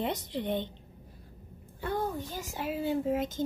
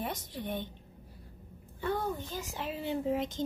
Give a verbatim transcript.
Yesterday. Oh, yes, I remember. I came